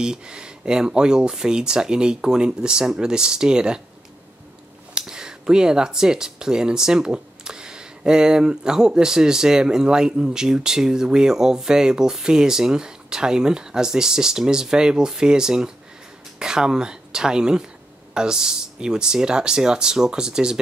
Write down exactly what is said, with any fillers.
the um, oil feeds that you need going into the centre of this stator. But yeah, that's it, plain and simple. Um, I hope this has um, enlightened you to the way of variable phasing timing, as this system is variable phasing cam timing, as you would say it. I say that slow because it is a bit